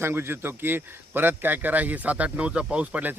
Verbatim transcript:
हातथांगूची होतो की परत काय करा, ही सात आठ नऊचा पाऊस पडल्याचं